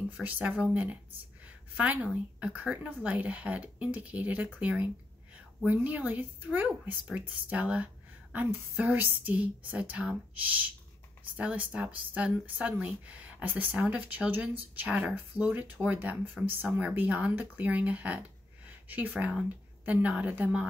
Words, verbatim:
for several minutes. Finally, a curtain of light ahead indicated a clearing. "We're nearly through," whispered Stella. "I'm thirsty," said Tom. "Shh." Stella stopped stun suddenly as the sound of children's chatter floated toward them from somewhere beyond the clearing ahead. She frowned, then nodded them on.